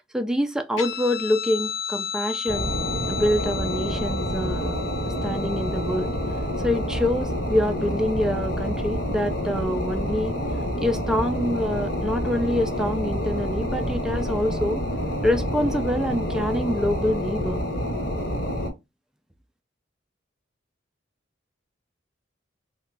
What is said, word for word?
So these outward-looking compassion built our nation's uh, standing in the world. So it shows we are building a country that uh, only is strong, uh, not only is strong internally, but it has also responsible and caring global neighbor.